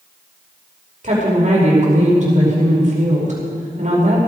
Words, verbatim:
Captain Maggie gleamed in the human field, and on that